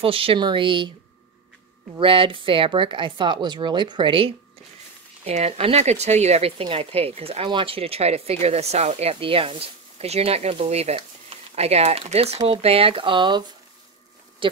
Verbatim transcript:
full shimmery red fabric I thought was really pretty. And I'm not going to tell you everything I paid because I want you to try to figure this out at the end because you're not going to believe it. I got this whole bag of